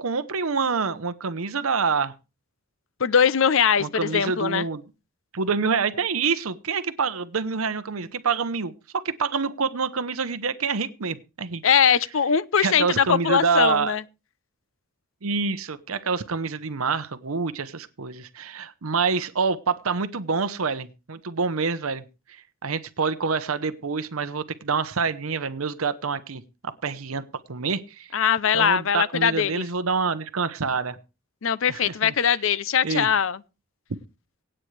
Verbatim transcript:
compre uma, uma camisa da... Por dois mil reais, por exemplo, do, né? Por dois mil reais. Tem isso. Quem é que paga dois mil reais numa camisa? Quem paga mil? Só quem paga mil conto numa camisa hoje em dia é quem é rico mesmo. É rico. É, tipo, um por cento da população, da... né? Isso, que é aquelas camisas de marca, Gucci, essas coisas. Mas, ó, o papo tá muito bom, Suelen. Muito bom mesmo, velho. A gente pode conversar depois, mas eu vou ter que dar uma saidinha, velho. Meus gatos estão aqui aperreando pra comer. Ah, vai então, lá, vai lá cuidar deles. deles. Vou dar uma descansada. Não, perfeito. Vai cuidar deles. Tchau, tchau.